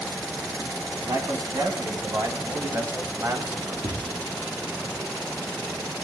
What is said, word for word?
And I can carefully divide the full vessel lands.